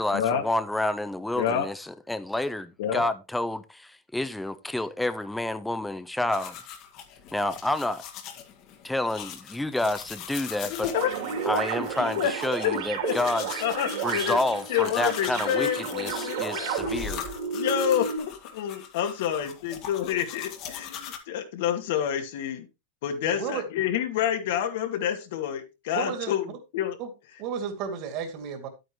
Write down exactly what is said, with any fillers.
Israelites right. were wandering around in the wilderness, yeah. and, and later yeah. God told Israel, kill every man, woman, and child. Now, I'm not telling you guys to do that, but I am trying to show you that God's resolve for that kind of wickedness is severe. Yo, I'm sorry. I'm sorry, see. But that's what, he right there. I remember that story. God what, was told, his, what, what was his purpose in asking me about